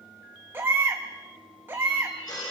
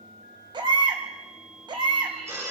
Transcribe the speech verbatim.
(no speech)